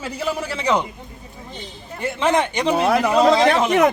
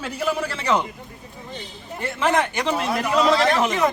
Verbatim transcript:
মেডিকেলৰ মানুহ কেনেকৈ হ'ল নাই নাই এইটো মেডিকেলৰ মানুহ কেনেকৈ হ'ল